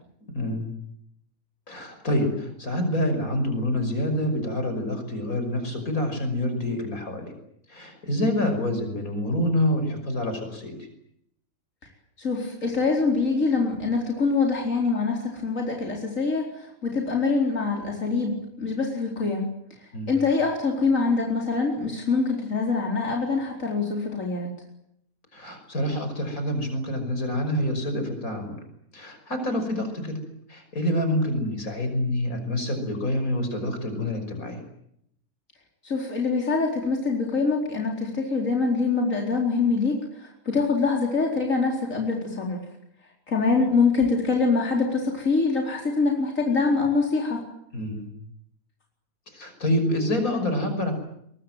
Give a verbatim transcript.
إمم. طيب ساعات بقى اللي عنده مرونة زيادة بيتعرّض لضغط يغيّر نَفْسه كده عشان يرضي اللي حواليه. إزاي بقى أوازن بين المرونة والحفاظ على شخصيتي؟ شوف التوازن بيجي لما إنك تكون واضح يعني مع نفسك في مبادئك الأساسية وتبقى مرن مع الأساليب مش بس في القيم. إمم. انت ايه أكتر قيمة عندك مثلا مش ممكن تتنازل عنها أبدا حتى لو الظروف اتغيرت؟ بصراحة أكتر حاجة مش ممكن أتنازل عنها هي الصدق في التعامل، حتى لو في ضغط كده. إيه اللي بقى ممكن يساعدني أتمسّك بقيمي وسط ضغط البنى الاجتماعية؟ شوف اللي بيساعدك تتمسك بقيمك إنك تفتكر دايما ليه المبدأ ده مهم ليك وتاخد لحظة كده تراجع نفسك قبل التصرف. كمان ممكن تتكلم مع حد بتثق فيه لو حسيت إنك محتاج دعم أو نصيحة. إمم. طيب إزاي بقى أقدر أعبّر